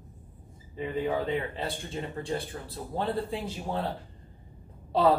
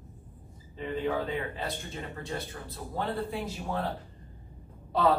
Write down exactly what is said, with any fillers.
There they are there, estrogen and progesterone. So one of the things you want to uh,